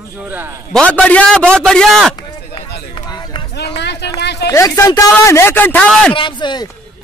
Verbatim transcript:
बहुत बढ़िया बहुत बढ़िया। एक संतावन एक अंठावन